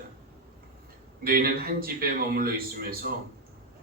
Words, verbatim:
너희는 한 집에 머물러 있으면서